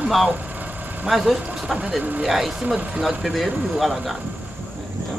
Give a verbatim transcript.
mal. Mas hoje, como você está vendo, é em cima do final de fevereiro, o rio alagado. Então,